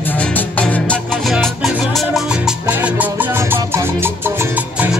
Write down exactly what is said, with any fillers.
Me casé al mesero, pero ya papachito.